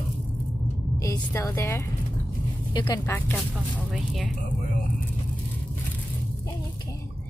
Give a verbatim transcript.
He's still there? You can back up from over here. I will. Yeah, you can.